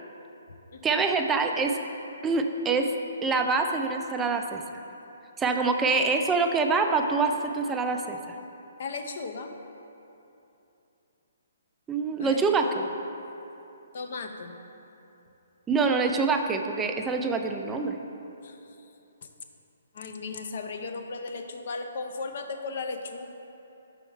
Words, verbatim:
¿Qué vegetal es, es la base de una ensalada César? O sea, como que eso es lo que va para tú hacer tu ensalada César. La lechuga. Mm, ¿Lechuga qué? Tomate. No, no, lechuga qué, porque esa lechuga tiene un nombre. Ay, mija, sabré yo nombre de lechuga. Confórmate con la lechuga.